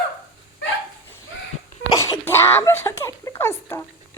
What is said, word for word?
కెమెరాలోకి ఎక్కడికి వస్తావు?